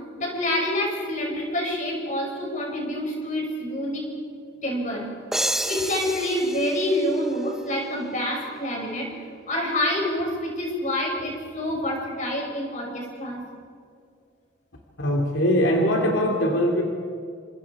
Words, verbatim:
The clarinet's cylindrical shape also contributes to its unique timbre. It can play very low notes like a bass clarinet or high notes, which is why it's so versatile in orchestras. Okay, and what about double